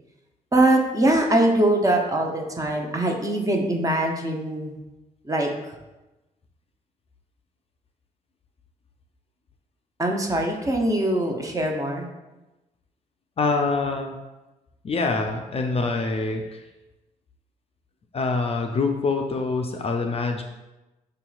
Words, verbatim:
But yeah, I do that all the time. I even imagine like I'm sorry, can you share more? Uh, yeah, and like uh, group photos, I'll imagine